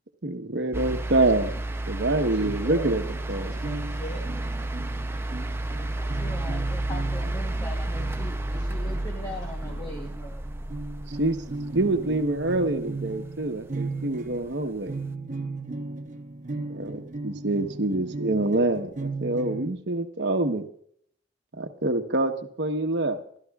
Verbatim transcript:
Right on time. 'Cause I ain't even looking at the phone. She she was leaving earlier today too. I think she was on her way. She said she was in Atlanta. I said, "Oh, you should have told me. I could have caught you before you left."